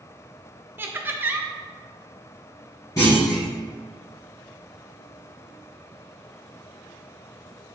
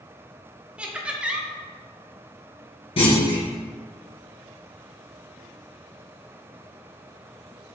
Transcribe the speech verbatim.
(no speech)